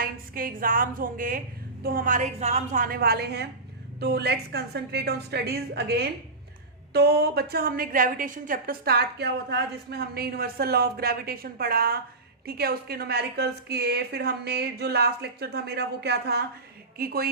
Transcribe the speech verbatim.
Science के exams होंगे, तो हमारे एग्ज़ाम्स आने वाले हैं, तो let's concentrate on studies again. तो बच्चों हमने ग्रेविटेशन चैप्टर स्टार्ट किया हुआ था जिसमें हमने यूनिवर्सल लॉ ऑफ ग्रेविटेशन पढ़ा, ठीक है, उसके न्यूमेरिकल्स किए। फिर हमने जो लास्ट लेक्चर था मेरा वो क्या था कि कोई